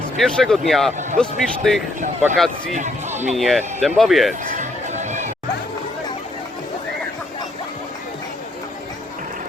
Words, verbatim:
z pierwszego dnia kosmicznych wakacji w gminie Dębowiec.